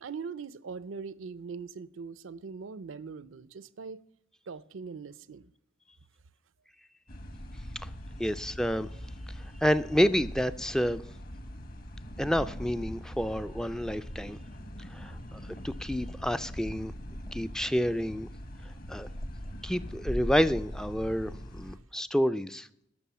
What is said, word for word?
and you know these ordinary evenings into something more memorable just by talking and listening. Yes, um, and maybe that's uh, enough meaning for one lifetime uh, to keep asking, keep sharing, uh, keep revising our mm, stories.